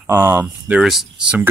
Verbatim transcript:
Um, there was some good